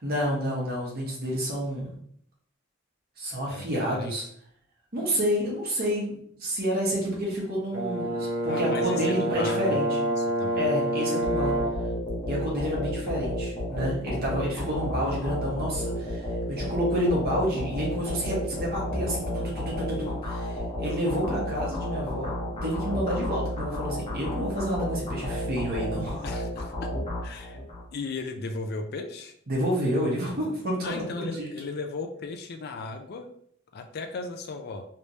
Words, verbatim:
Não, não, não. Os dentes dele são, são afiados. Não sei, eu não sei se era esse aqui porque ele ficou num. Porque Ah, a mas cor esse é dele do é mar. diferente. Esse é do mar. É, esse é do mar. E a cor dele era bem diferente, né? Ele tava, ele ficou num balde grandão. Nossa, meu tio colocou ele no balde e ele começou a se, se debater assim. Tu, tu, tu, tu, tu, tu, tu. Ele levou pra casa de minha avó. Teve que me mandar de volta. Minha avó falou assim: eu não vou fazer nada com esse peixe feio aí, não. E ele devolveu o peixe? Devolveu, ele voltou Ah, então no ele, dia. ele levou o peixe na água até a casa da sua avó.